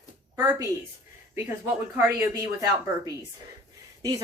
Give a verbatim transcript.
Burpees, because what would cardio be without burpees?